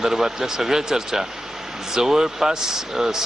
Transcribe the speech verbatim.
संदर्भातल्या सगळ्या चर्चा जवळपास